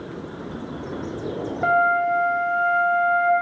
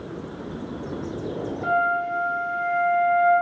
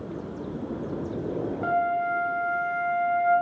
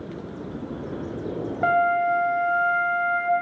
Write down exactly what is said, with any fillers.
(no speech)